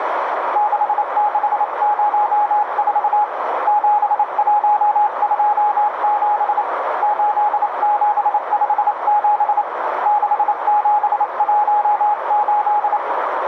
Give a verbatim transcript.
(no speech)